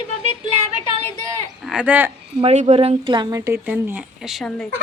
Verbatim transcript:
ಅದ ಮಳಿ ಬರಂಗ್ ಕ್ಲೈಮೇಟ್ ಐತೆ ಎಷ್ಟು ಚಂದ ಐತಿ